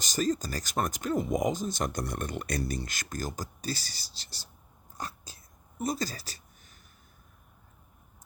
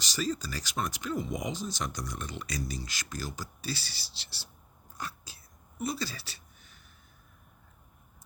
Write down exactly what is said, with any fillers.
see you at the next one. It's been a while since I've done that little ending spiel, but this is just, look at it.